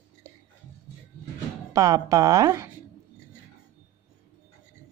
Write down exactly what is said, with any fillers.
पापा